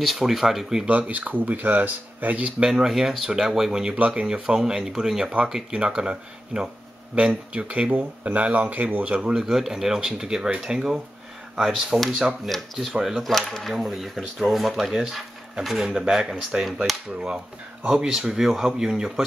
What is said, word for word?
This forty-five degree block is cool because it has this bend right here, so that way when you plug in your phone and you put it in your pocket, you're not gonna, you know, bend your cable. The nylon cables are really good and they don't seem to get very tangled. I just fold these up and it just what it look like, but normally you can just throw them up like this and put it in the bag and stay in place pretty well. I hope this review helped you in your push